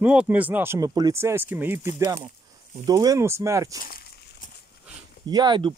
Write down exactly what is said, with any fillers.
Ну от ми з нашими поліцейськими і підемо в долину смерті. Я йду